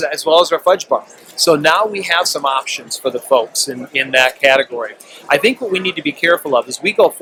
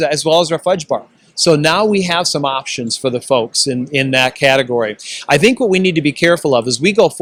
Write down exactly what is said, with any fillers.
as well as our fudge bar. So now we have some options for the folks in, in that category. I think what we need to be careful of as we go forward